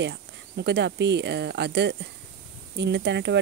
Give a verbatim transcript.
දෙයක්. මොකද අපි අද ඉන්න තැනට